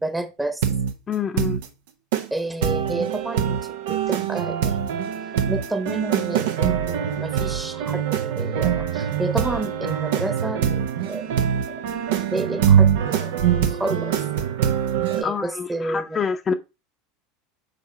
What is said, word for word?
بنات بس. إمم، إمم. آآ هي طبعًا أنتِ بتبقى متطمنة إن أنتِ ما فيش حد. هي طبعًا المدرسة تلاقي حد مخلّص آآ آه، بس يعني حد سن